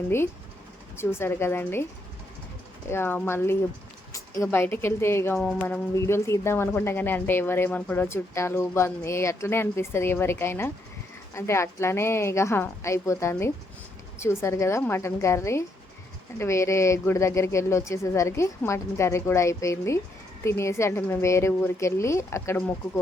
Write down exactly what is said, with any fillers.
అయిపోయింది. చూసారు కదండి. మళ్ళీ ఇక బయటకు వెళ్తే ఇక మనం వీడియోలు తీద్దాం అనుకుంటాం కానీ అంటే ఎవరేమనుకుంటారో చుట్టాలు బంద్ అట్లనే అనిపిస్తుంది ఎవరికైనా. అంటే అట్లానే ఇక అయిపోతుంది. చూసారు కదా మటన్ కర్రీ. అంటే వేరే గుడి దగ్గరికి వెళ్ళి వచ్చేసేసరికి మటన్ కర్రీ కూడా అయిపోయింది. తినేసి అంటే మేము వేరే ఊరికి వెళ్ళి అక్కడ మొక్కుకో